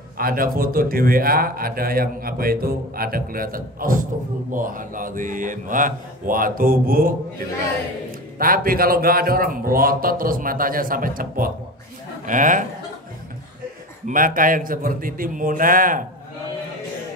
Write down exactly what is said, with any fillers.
Ada foto di W A, ada yang apa itu, ada kelihatan astagfirullahaladzim, wa tubuh gitu kan. Tapi kalau nggak ada orang melotot terus matanya sampai cepot, eh? Maka yang seperti ini munafik.